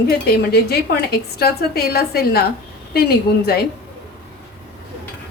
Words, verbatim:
घेते, म्हणजे जे पण एक्स्ट्राचं तेल असेल ना ते निघून जाईल.